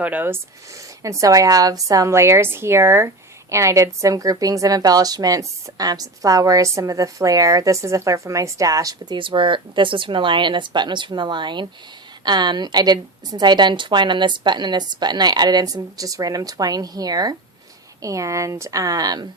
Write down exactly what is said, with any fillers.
photos. And so I have some layers here, and I did some groupings and embellishments, um, some flowers, some of the flare. This is a flare from my stash, but these were, this was from the line, and this button was from the line. Um, I did, since I had done twine on this button and this button, I added in some just random twine here. And um,